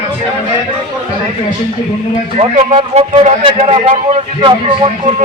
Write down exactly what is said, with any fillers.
গতকাল মধ্যরাতে যারা বর্বরোচিত আক্রমণ করবে